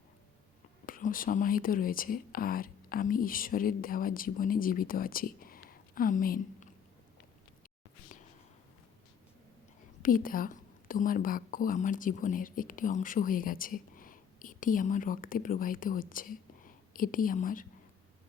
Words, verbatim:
সমাহিত রয়েছে, আর আমি ঈশ্বরের দেওয়া জীবনে জীবিত আছি। আমেন। পিতা, তোমার বাক্য আমার জীবনের একটি অংশ হয়ে গেছে। এটি আমার রক্তে প্রবাহিত হচ্ছে। এটি আমার